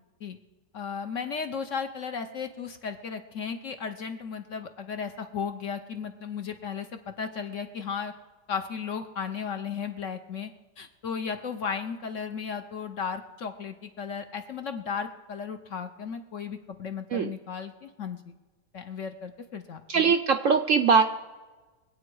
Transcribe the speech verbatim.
जी। अ, मैंने दो चार कलर ऐसे चूज़ करके रखे हैं कि अर्जेंट मतलब अगर ऐसा हो गया कि मतलब मुझे पहले से पता चल गया कि हाँ, काफ़ी लोग आने वाले हैं ब्लैक में, तो या तो वाइन कलर में या तो डार्क चॉकलेटी कलर, ऐसे मतलब डार्क कलर उठाकर मैं कोई भी कपड़े मतलब हुँ। निकाल के हाँ जी, वे वेयर करके फिर जाती हूँ। चलिए कपड़ों की बात